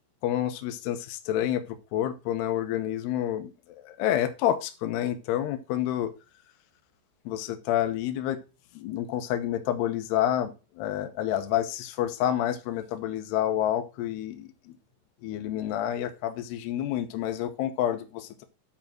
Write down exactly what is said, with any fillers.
como uma substância estranha para o corpo, né, o organismo é, é tóxico, né, então quando você tá ali, ele vai não consegue metabolizar, eh, aliás, vai se esforçar mais para metabolizar o álcool e e eliminar e acaba exigindo muito, mas eu concordo que você tá